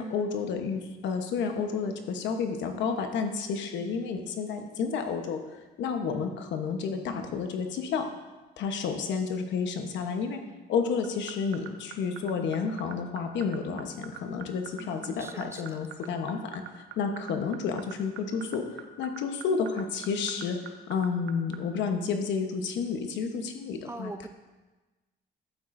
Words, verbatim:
欧洲的预呃，虽然欧洲的这个消费比较高吧，但其实因为你现在已经在欧洲，那我们可能这个大头的这个机票，它首先就是可以省下来，因为欧洲的其实你去做联航的话，并没有多少钱，可能这个机票几百块就能覆盖往返，那可能主要就是一个住宿。那住宿的话，其实，嗯，我不知道你介不介意住青旅，其实住青旅的话，哦